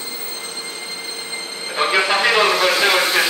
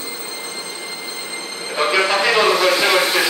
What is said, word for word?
Porque el partido de Perseo es